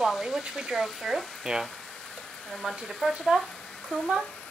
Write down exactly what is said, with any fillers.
Wally, which we drove through. Yeah. And then Monte de Portugal, Kuma,